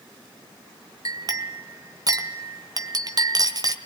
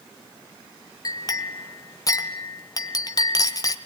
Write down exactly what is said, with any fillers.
(no speech)